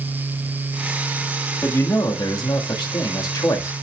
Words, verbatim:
But you know there is no such thing as choice.